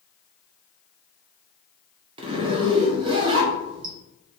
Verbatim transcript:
(no speech)